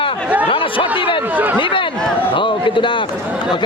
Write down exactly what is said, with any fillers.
না না শট দিবেন নিবেন ও কিন্তু না